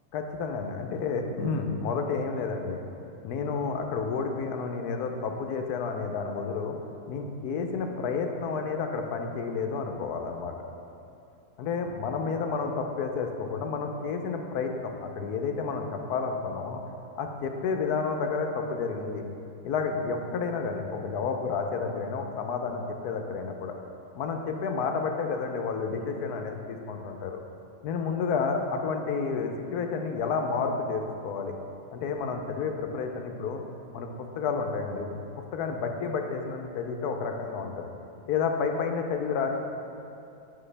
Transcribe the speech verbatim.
ఖచ్చితంగా అంటే మొదట ఏం లేదండి. నేను అక్కడ ఓడిపోయాను, నేను ఏదో తప్పు చేశాను అనే దాని బదులు నేను చేసిన ప్రయత్నం అనేది అక్కడ పని చేయలేదు అనుకోవాలన్నమాట. అంటే మన మీద మనం తప్పు వేసేసుకోకుండా మనం చేసిన ప్రయత్నం అక్కడ ఏదైతే మనం చెప్పాలనుకున్నామో ఆ చెప్పే విధానం దగ్గరే తప్పు జరిగింది. ఇలాగ ఎక్కడైనా కానీ ఒక జవాబు రాసే దగ్గరైనా ఒక సమాధానం చెప్పే దగ్గరైనా కూడా మనం చెప్పే మాట బట్టే కదండి వాళ్ళు డిసిషన్ అనేది తీసుకుంటుంటారు. నేను ముందుగా అటువంటి సిచ్యువేషన్ని ఎలా మార్పు చేసుకోవాలి అంటే మనం చదివే ప్రిపరేషన్ ఇప్పుడు మనకు పుస్తకాలు ఉంటాయండి. పుస్తకాన్ని బట్టి బట్టేసినట్టు చదివితే ఒక రకంగా ఉంటుంది, లేదా పై పైన చదివి రాసి